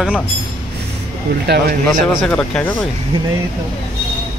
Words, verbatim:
ना उल्टा नशे वशे का रखे हैं क्या कोई? नहीं तो